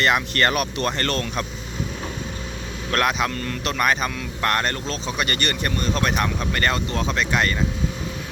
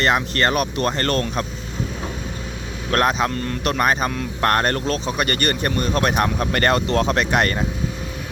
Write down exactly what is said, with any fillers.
พยายามเคลียร์รอบตัวให้โล่งครับเวลาทำต้นไม้ทำป่าอะไรรกๆเขาก็จะยื่นแค่มือเข้าไปทำครับไม่ได้เอาตัวเข้าไปใกล้นะ